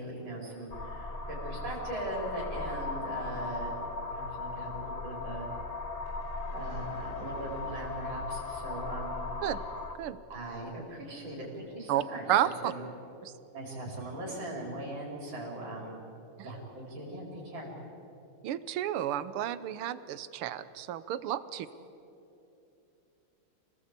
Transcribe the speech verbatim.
you know, some good perspective, and uh, actually have a little bit of a, uh, a little bit of a plan perhaps. So um, Good, good. I appreciate it. Thank you so No much. It's problem. really nice to have someone listen and weigh in. So um, yeah, thank you again. Take care. You too. I'm glad we had this chat. So good luck to you.